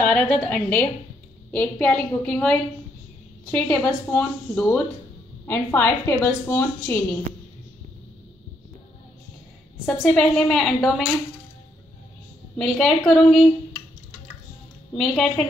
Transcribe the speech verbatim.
चार अदद अंडे, एक प्याली कुकिंग ऑयल, थ्री टेबलस्पून दूध एंड फाइव टेबलस्पून चीनी। सबसे पहले मैं अंडों में मिल्क ऐड करूँगी। मिल्क ऐड करने